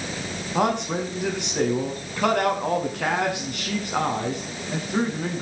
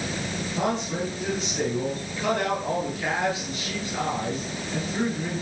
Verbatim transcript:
Hans went into the stable, cut out all the calves' and sheep's eyes, and threw them in